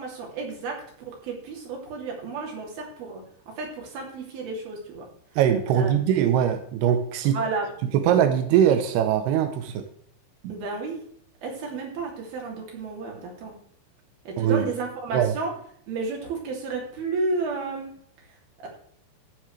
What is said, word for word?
exacte pour qu'elle puisse reproduire. Moi, je m'en sers pour, en fait, pour simplifier les choses, tu vois. Ah, et pour Euh, guider, ouais. Donc, si voilà. tu peux pas la guider, elle sert à rien tout seul. Ben oui, elle ne sert même pas à te faire un document Word, attends. Elle te donne Oui. des Ouais. informations, mais je trouve qu'elle serait plus, euh,